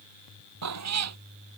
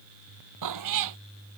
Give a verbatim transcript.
(no speech)